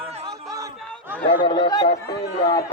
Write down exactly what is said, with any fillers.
जबरदस्त यहाँ